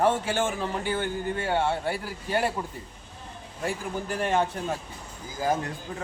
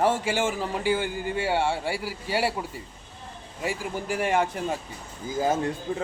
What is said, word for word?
ನಾವು ಕೆಲವರು ನಮ್ಮ ಮಂಡಿ ಇದೀವಿ, ರೈತರಿಗೆ ಕೇಳೇ ಕೊಡ್ತೀವಿ, ರೈತರು ಮುಂದೆನೇ ಆಕ್ಷನ್ ಹಾಕ್ತೀವಿ. ಈಗ ನಿಲ್ಲಿಸ್ಬಿಟ್ರೆ